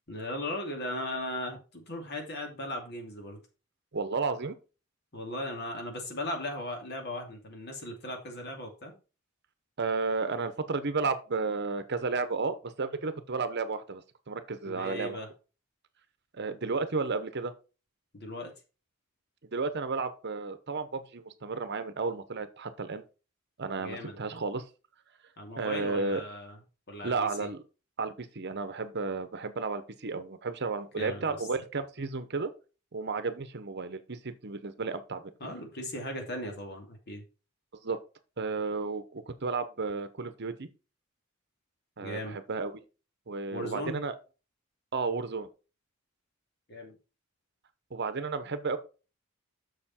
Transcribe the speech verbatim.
لا يا راجل، انا طول حياتي قاعد بلعب جيمز برضه. والله العظيم. والله انا انا بس بلعب لعبه وا- لعبه واحده. انت من الناس اللي بتلعب كذا لعبه وبتاع؟ آه انا الفتره دي بلعب آه كذا لعبه، اه بس قبل كده كنت بلعب لعبه واحده بس، كنت مركز اللي على هي ايه لعبه واحده. بقى؟ آه دلوقتي ولا قبل كده؟ دلوقتي. دلوقتي انا بلعب آه طبعا بابجي مستمره معايا من اول ما طلعت حتى الان، انا ما جامد سبتهاش والله. خالص. على الموبايل آه ولا ولا على لا، البي على سي؟ ال... على البي سي. انا بحب بحب العب على البي سي، او ما بحبش العب على الم- لعبت جامد على الموبايل بس. كام سيزون كده وما عجبنيش الموبايل. البي سي بالنسبه لي امتع اه بكتير. البي سي حاجه تانية طبعا اكيد. بالظبط. آه و- وكنت بلعب كول اوف ديوتي، جامد. بحبها قوي. و- وبعدين وورزون. انا اه وورزون. جامد. وبعدين انا بحب